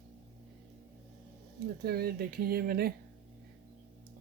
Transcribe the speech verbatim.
तो देखिए मैंने